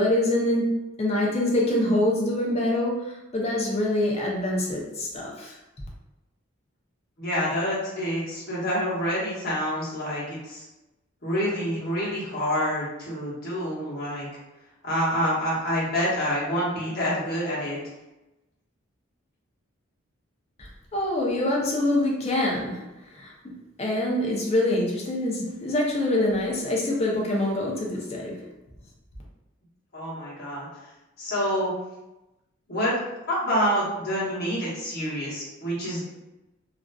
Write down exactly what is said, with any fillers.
abilities and, and items they can hold during battle, but that's really advanced stuff. Oh, you absolutely can. And it's really interesting. It's, it's actually really nice. I still play Pokemon Go to this day.